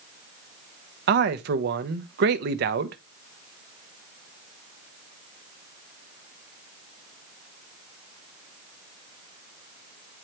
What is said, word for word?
I, for one, greatly doubt.